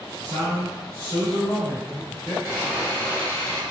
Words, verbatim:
Sound, silver moment. Okay.